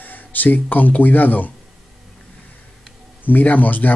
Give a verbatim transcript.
Sí, con cuidado. Miramos de